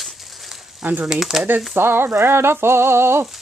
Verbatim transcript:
underneath it. It's so beautiful.